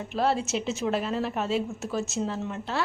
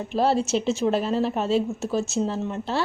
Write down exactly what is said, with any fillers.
అట్లా అది చెట్టు చూడగానే నాకు అదే గుర్తుకొచ్చిందనమాట.